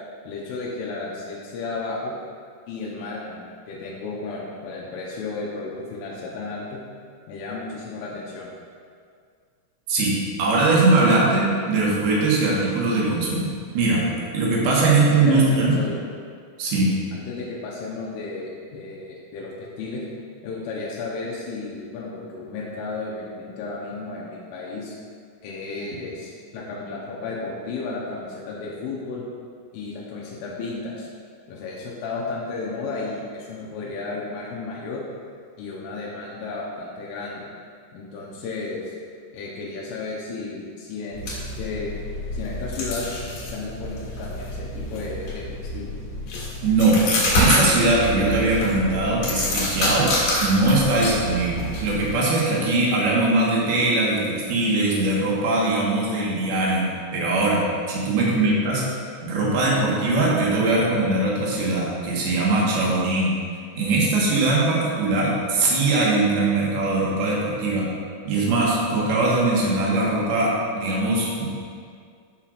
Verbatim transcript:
el hecho de que el arancel sea bajo y el margen que tengo con, con el precio del producto final sea tan alto, me llama muchísimo la atención. Sí, ahora déjame hablarte de los juguetes y artículos de consumo. Mira, lo que pasa en esta Espera, espera un industria, segundo. sí, Antes de que pasemos de, de- de los textiles, me gustaría saber si, bueno, porque un mercado emergente ahora mismo en mi país es la, cam- la ropa deportiva, las camisetas de fútbol y las camisetas vintage. O sea, eso está bastante de moda y eso me podría dar un margen mayor y una demanda bastante grande. Entonces, eh, quería saber si, si, en este, si en esta ciudad están dispuestos también a ese tipo de, de textil. no. Esta ciudad que yo te había comentado, Preciado, no está disponible. Lo que pasa es que aquí hablamos más de telas, de textiles, de ropa, digamos, del diario. Pero ahora, si tú me comentas ropa deportiva, yo te voy a recomendar otra ciudad que se llama Chamonix. En esta ciudad en particular sí hay un gran mercado de ropa deportiva. Y es más, tú acabas de mencionar la ropa, digamos,